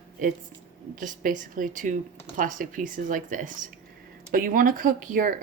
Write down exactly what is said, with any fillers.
It's just basically two plastic pieces like this. But you want to cook your